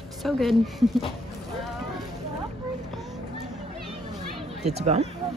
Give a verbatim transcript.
So good. Dit is bom.